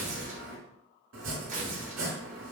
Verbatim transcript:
(no speech)